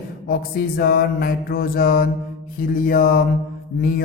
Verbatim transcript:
oxygen, nitrogen, helium, neon